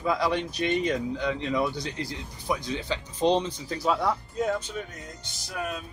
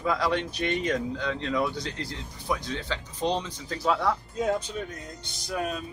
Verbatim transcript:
about L N G and, and you know, does it, is it does it affect performance and things like that? Yeah, absolutely. It's um,